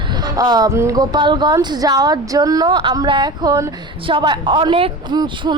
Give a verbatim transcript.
গোপালগঞ্জ যাওয়ার জন্য আমরা এখন সবাই অনেক